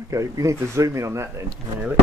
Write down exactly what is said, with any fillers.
Okay, you need to zoom in on that then. Yeah,